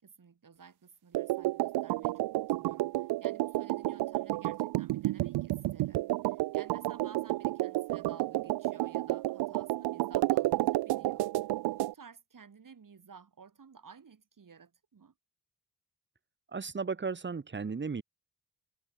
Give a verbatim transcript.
Kesinlikle özellikle sınırlara saygı göstermeyi çok katılıyorum. Yani bu söylediğin yöntemleri gerçekten bir denemek isterim. Yani mesela bazen biri kendisiyle dalga geçiyor ya da hatasını mizahla anlatabiliyor. Bu tarz kendine mizah ortamda aynı etkiyi yaratır mı? Aslına bakarsan kendine